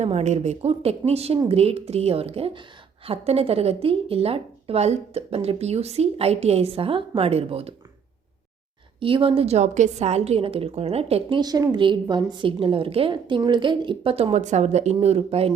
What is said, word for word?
ಮಾಡಿರಬೇಕು. Technician grade three ಅವ್ರಿಗೆ ಹತ್ತನೇ ತರಗತಿ ಇಲ್ಲ ಟ್ವೆಲ್ತ್ ಅಂದರೆ P U C I T I ಸಹ ಮಾಡಿರ್ಬೋದು. ಈ ಒಂದು ಜಾಬ್ಗೆ ಸ್ಯಾಲ್ರಿಯನ್ನು ತಿಳ್ಕೊಳ್ಳೋಣ. ಟೆಕ್ನಿಷಿಯನ್ ಗ್ರೇಡ್ ಒನ್ ಸಿಗ್ನಲ್ ಅವ್ರಿಗೆ ತಿಂಗಳಿಗೆ ಇಪ್ಪತ್ತೊಂಬತ್ತು ಸಾವಿರದ ಇನ್ನೂರು ರೂಪಾಯಿ